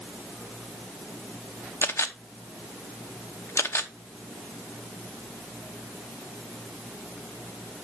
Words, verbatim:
(no speech)